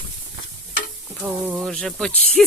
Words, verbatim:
Боже, почистила.